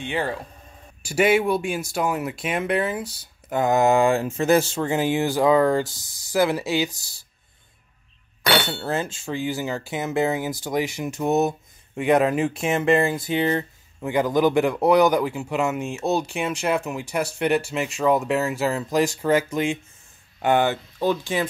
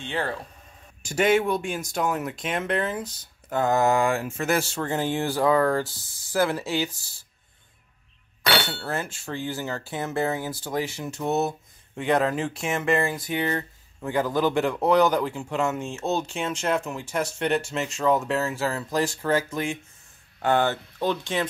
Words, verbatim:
the Arrow. Today we'll be installing the cam bearings, uh, and for this we're going to use our seven eighths crescent wrench for using our cam bearing installation tool. We got our new cam bearings here, and we got a little bit of oil that we can put on the old camshaft when we test fit it to make sure all the bearings are in place correctly. Uh, old camshaft